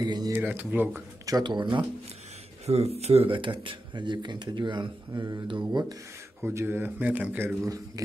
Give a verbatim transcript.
Élet vlog csatorna föl, fölvetett egyébként egy olyan ö, dolgot, hogy ö, miért nem kerül